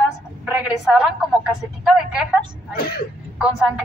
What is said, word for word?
regresaban como casetita de quejas, ahí, con sangre.